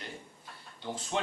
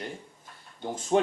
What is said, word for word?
Donc soit